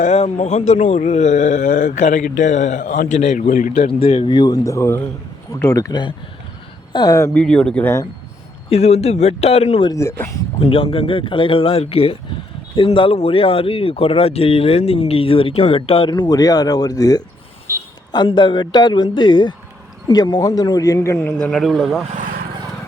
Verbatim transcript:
முகந்தனூர் கரைக்கிட்ட ஆஞ்சநேயர் கோயில்கிட்ட இருந்து வியூ இந்த ஃபோட்டோ எடுக்கிறேன், வீடியோ எடுக்கிறேன். இது வந்து வெட்டாறுன்னு வருது, கொஞ்சம் அங்கங்கே கலைகள்லாம் இருக்குது. இருந்தாலும் ஒரே ஆறு கொடராச்சேரியிலேருந்து இங்கே இது வரைக்கும் வெட்டாறுன்னு ஒரே ஆறாக வருது. அந்த வெட்டாறு வந்து இங்கே முகந்தனூர் எண்கண் இந்த நடுவில் தான்